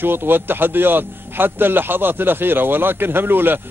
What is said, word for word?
وتحديات حتى اللحظات الأخيرة، ولكن هملولة